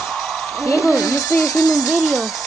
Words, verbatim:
Diego, yo estoy haciendo un video.